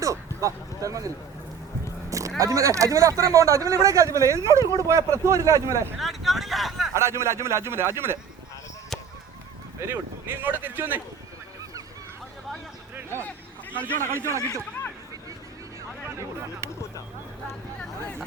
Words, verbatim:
അജ്മലെ അജ്മലെ അത്രയും പോകണ്ട. അജ്മലെ ഇവിടേക്ക് അജ്മലെ എന്നോട് ഇങ്ങോട്ട് പോയാൽ പ്രസ് വരില്ല. അജ്മലെ അടാ അജ്മലെ അജ്മലെ അജ്മലെ അജ്മലെ വെരി ഗുഡ്. നീ ഇങ്ങോട്ട് തിരിച്ചു വന്നേ. കളിച്ചോളാം കളിച്ചോളാം കിട്ടും.